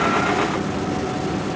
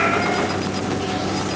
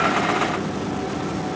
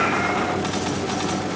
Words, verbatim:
(no speech)